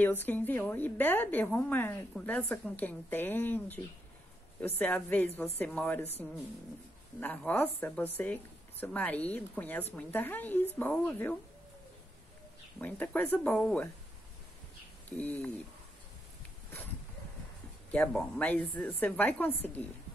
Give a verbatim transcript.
Deus que enviou. E bebe, arruma, conversa com quem entende. Você, às vezes, você mora assim na roça, você, seu marido, conhece muita raiz boa, viu? Muita coisa boa. Que, que é bom, mas você vai conseguir.